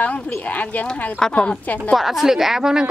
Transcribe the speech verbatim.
Ông lịa áp dân hai quạtผมquạt áp lịa áp phong năng